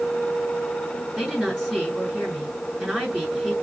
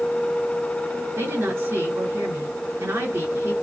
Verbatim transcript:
They did not see or hear me, and I beat hate